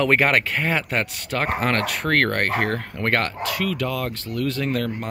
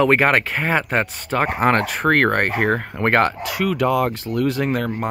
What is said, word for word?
We got a cat that's stuck on a tree right here, and we got two dogs losing their mind.